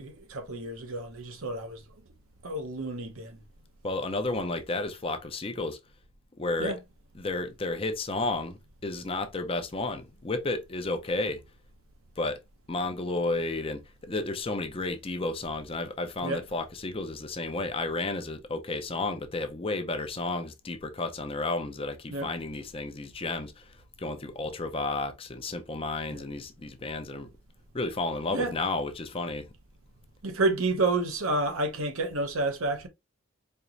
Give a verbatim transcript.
a couple of years ago, and they just thought I was a loony bin. Well, another one like that is Flock of Seagulls, where yeah. their their hit song is not their best one. Whip It is okay, but Mongoloid and th- there's so many great Devo songs, and I've I've found yep. that Flock of Seagulls is the same way. Iran is an okay song, but they have way better songs, deeper cuts on their albums that I keep yep. finding these things, these gems, going through Ultravox and Simple Minds and these these bands that I'm really falling in love yeah. with now, which is funny. You've heard Devo's uh, I Can't Get No Satisfaction?